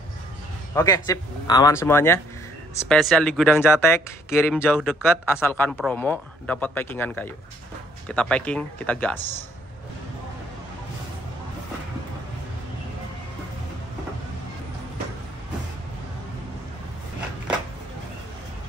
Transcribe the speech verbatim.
Oke, sip, aman semuanya. Spesial di Gudang Jatek, kirim jauh dekat asalkan promo, dapat packingan kayu. Kita packing, kita gas.